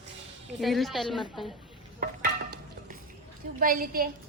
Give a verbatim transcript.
style मारता है चुप बैली ते